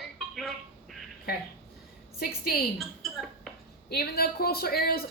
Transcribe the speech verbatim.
Okay. sixteen. Even though coastal areas